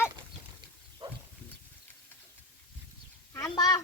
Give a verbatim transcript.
ถามบ่